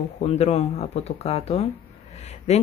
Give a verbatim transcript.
χοντρό από το κάτω. Δεν